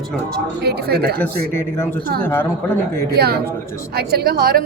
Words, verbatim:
Grams లో వచ్చింది. Necklace eighty eighty grams వచ్చింది. హారం కూడా మీకు ఎయిటీ గ్రామ్స్ వచ్చేసింది. యాక్చువల్ గా హారం